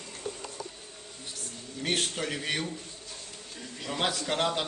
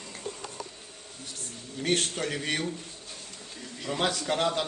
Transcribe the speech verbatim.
Місто Львів, громадська рада